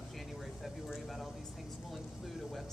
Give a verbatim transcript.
January, February about all these things. We'll include a website